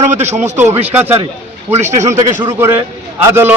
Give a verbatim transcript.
মধ্যে সমস্ত অফিস কাছারি পুলিশ স্টেশন থেকে শুরু করে আদালত